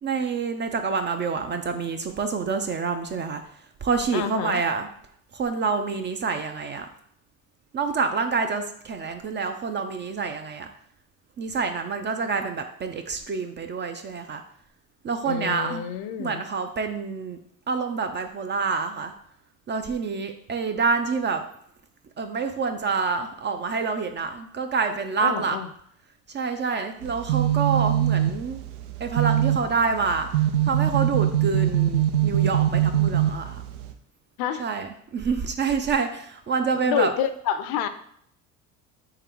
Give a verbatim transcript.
ในในจักรวาลมาร์เวลอ่ะมันจะมีซูเปอร์โซลเจอร์เซรั่มใช่ไหมคะพอฉีดเข้าไปอ่ะคนเรามีนิสัยยังไงอ่ะนอกจากร่างกายจะแข็งแรงขึ้นแล้วคนเรามีนิสัยยังไงอ่ะนิสัยนั้นมันก็จะกลายเป็นแบบเป็นเอ็กซ์ตรีมไปด้วยใช่ไหมคะแล้วคนเนี้ยเหมือนเขาเป็นอารมณ์แบบไบโพล่าค่ะแล้วทีนี้ไอ้ด้านที่แบบเออไม่ควรจะออกมาให้เราเห็นอ่ะก็กลายเป็นร่างหลังใช่ใช่แล้วเขาก็เหมือนไอ้พลังที่เขาได้มาทำให้เขาดูดกลืนนิวยอร์กไปทั้งเมืองอ่ะใช่ใช่ใช่มันจะเป็นแบบแบบฮะ